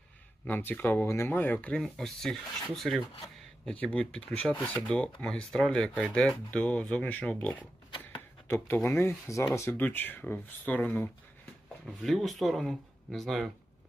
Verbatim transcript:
нам цікавого немає, окрім ось цих штуцерів, які будуть підключатися до магістралі, яка йде до зовнішнього блоку. Тобто вони зараз йдуть в сторону, в ліву сторону. Не знаю,